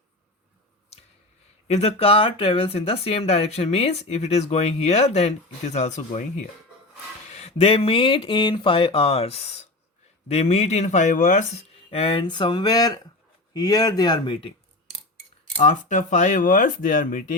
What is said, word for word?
If the car travels in the same direction, means if it is going here, then it is also going here. They meet in five hours. They meet in five hours and somewhere here they are meeting. After five hours they are meeting.